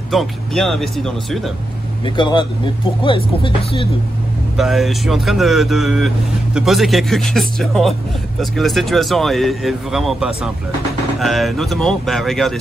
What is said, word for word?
Donc, bien investi dans le sud. Mais Conrad, mais pourquoi est-ce qu'on fait du sud? Bah, je suis en train de, de, de poser quelques questions parce que la situation est, est vraiment pas simple. Euh, notamment, bah, regardez